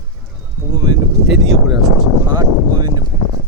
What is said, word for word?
পূর্ব মেদিনীপুর এদিকে পড়ে আসুন স্যার আর পূর্ব মেদিনীপুর